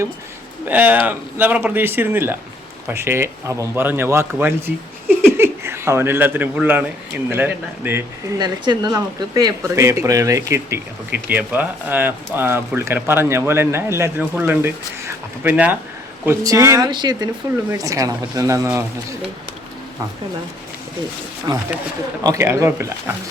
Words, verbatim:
എന്താ പറയുക പ്രതീക്ഷിച്ചിരുന്നില്ല. പക്ഷേ അവൻ പറഞ്ഞ വാക്ക് പാലിച്ച് അവനെല്ലാത്തിനും ഫുള്ളാണ്. ഇന്നലെ ഇന്നലെ ചെന്ന് നമുക്ക് പേപ്പറുകൾ കിട്ടി. അപ്പോൾ കിട്ടിയപ്പോൾ പുള്ളിക്കാരൻ പറഞ്ഞ പോലെ തന്നെ എല്ലാത്തിനും ഫുള്ളുണ്ട്. അപ്പോൾ പിന്നെ കൊച്ചി വിഷയത്തിന് ഫുള്ള് കാണാൻ പറ്റുന്നുണ്ടെന്നോ? ആ ഓക്കെ, അത് കുഴപ്പമില്ല.